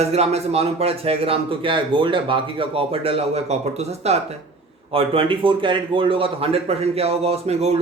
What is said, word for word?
दस ग्राम में से मालूम पड़ा छः ग्राम तो क्या है गोल्ड है, बाकी का कॉपर डला हुआ है, कॉपर तो सस्ता आता है। और चौबीस कैरेट गोल्ड होगा तो हंड्रेड परसेंट क्या होगा उसमें गोल्ड